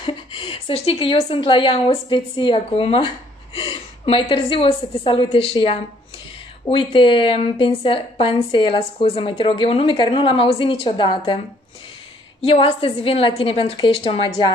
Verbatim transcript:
Să știi că eu sunt la ea în ospeție acum. Mai târziu o să te salute și ea. Uite, Pansela, scuză-mă, te rog, e un nume care nu l-am auzit niciodată. Eu astăzi vin la tine pentru că ești o maghiară.